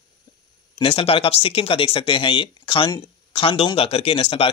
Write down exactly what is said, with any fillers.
national park आप सिक्किम का देख सकते हैं, ये खान खानदोंगा करके नेशनल पार्क